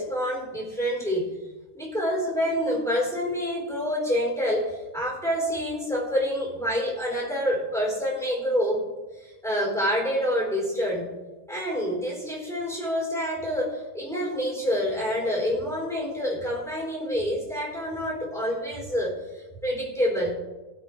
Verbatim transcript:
respond differently. Because when a person may grow gentle after seeing suffering, while another person may grow uh, guarded or distant. And this difference shows that uh, inner nature and uh, environment uh, combine in ways that are not always uh, predictable.